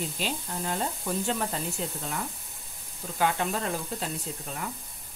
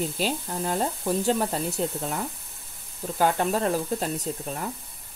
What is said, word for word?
இருக்கேன். அதனால் கொஞ்சமாக தண்ணி சேர்த்துக்கலாம். ஒரு கால் டம்ளர் அளவுக்கு தண்ணி சேர்த்துக்கலாம்.